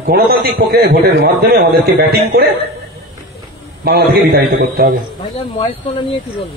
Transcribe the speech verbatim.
গণতান্ত্রিক প্রক্রিয়ায় ভোটের মাধ্যমে আমাদেরকে ব্যাটিং করে বাংলা থেকে বিতাড়িত করতে হবে।